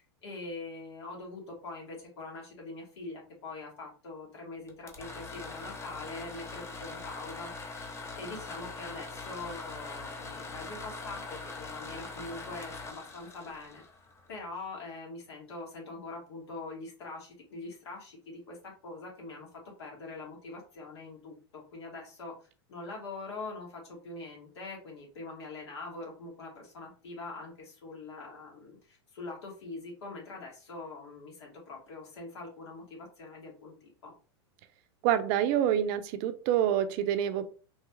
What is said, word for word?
E ho dovuto poi invece con la nascita di mia figlia, che poi ha fatto tre mesi in terapia intensiva da Natale, mettere tutto in pausa. E diciamo che adesso il mese passato, perché la bambina comunque sta abbastanza bene, però eh, mi sento, sento ancora appunto gli strascichi, gli strascichi di questa cosa che mi hanno fatto perdere la motivazione in tutto. Quindi adesso non lavoro, non faccio più niente, quindi prima mi allenavo, ero comunque una persona attiva anche sul, um, sul lato fisico, mentre adesso mi sento proprio senza alcuna motivazione di alcun tipo. Guarda, io innanzitutto ci tenevo